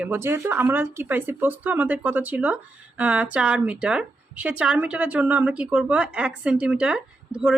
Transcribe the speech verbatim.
যেহেতু আমরা কি পাইছি প্রস্থ আমাদের কত ছিল চার মিটার, সে চার মিটারের জন্য আমরা কি করব এক সেন্টিমিটার ধরে